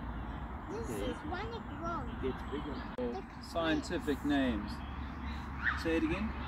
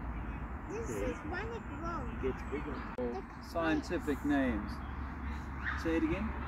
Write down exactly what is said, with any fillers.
This okay. is when it grows. Gets bigger. Scientific names. Say it again.